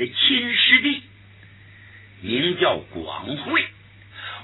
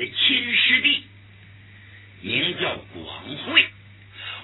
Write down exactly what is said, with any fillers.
秦师弟名叫广惠，